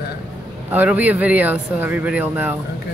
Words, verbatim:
Oh, it'll be a video, so everybody will know. Okay.